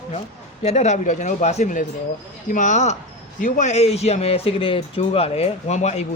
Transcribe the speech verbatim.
နော်ပြန်တက်ထားပြီးတော့ကျွန်တော်တို့ဗာစစ်မလဲဆိုတော့ဒီမှာzero point eight eightရှိရမယ် signal ဂျိုးကလည်းone point eight